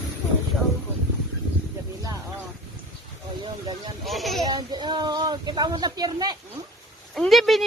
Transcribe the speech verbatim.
Jamila, oh. Oh, yung ganyan. Oh, oh, oh, kita mo na pirne. Hmm? Hindi,